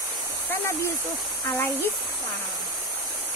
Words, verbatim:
Nabi Yusuf alaihi salam.